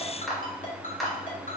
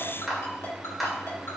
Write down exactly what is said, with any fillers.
(no speech)